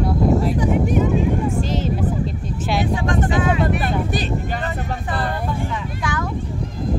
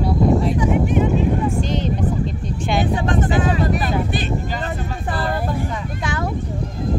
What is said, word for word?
No, I might kasi masakit yung tiyan ng isa ng isa. Ayan. Ikaw?